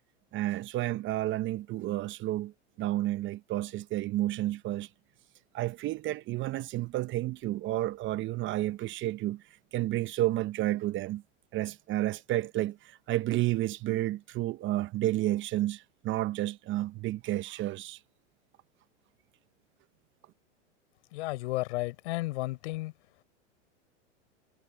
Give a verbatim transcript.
And so I'm uh, learning to uh, slow down and like process their emotions first. I feel that even a simple thank you or or you know I appreciate you can bring so much joy to them. Res- uh, respect, like I believe, is built through uh, daily actions, not just uh, big gestures. Yeah, you are right. And one thing